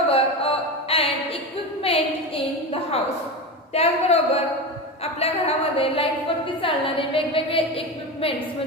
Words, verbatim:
And equipment in the house. त्याचबरोबर आपल्या घरामध्ये लाईटवरती चालणारे वेगवेगळे इक्विपमेंट्स